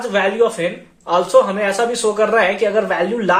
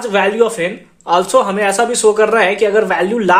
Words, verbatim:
value of n, also हमें ऐसा भी शो कर रहा है कि अगर वैल्यू